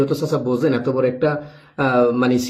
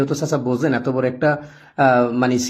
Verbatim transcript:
তো চাচা বোঝেন এত বড় একটা মানে